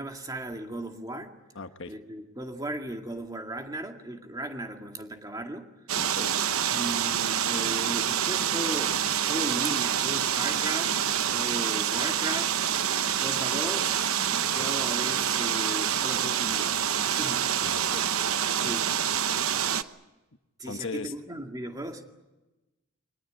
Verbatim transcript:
nueva saga del God of War. Okay. El God of War y el God of War Ragnarok. El Ragnarok me falta acabarlo. Y, eh, todo, todo en línea, todo StarCraft, todo Warcraft, Dota dos, todo a ver si todo sí. Sí, si a ti te gustan los videojuegos.